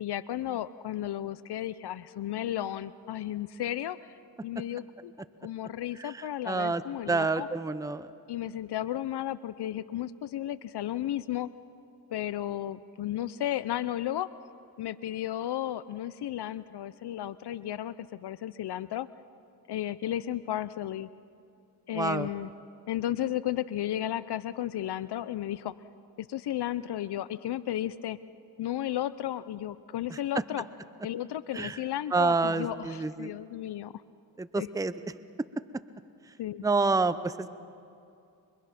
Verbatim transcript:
Y ya cuando cuando lo busqué dije: "Ay, es un melón". "Ay, ¿en serio?". Y me dio como como risa, pero a la vez Ah, como claro, enojo, cómo no. y me sentí abrumada porque dije: "¿Cómo es posible que sea lo mismo?". Pero, pues, no sé. Ay, no, y luego me pidió, no es cilantro, es el la otra hierba que se parece al cilantro, eh, aquí le dicen parsley. Guau. Em, entonces, haz de cuenta que yo llegué a la casa con cilantro y me dijo: "Esto es cilantro". Y yo: "¿Y qué me pediste?". "No, el otro". Y yo: "¿Cuál es el otro?". "El otro que no es cilantro". Y Ah, yo: sí, sí, "Ay, sí. Dios mío". Entonces, Sí. ¿qué es? Sí. No, pues es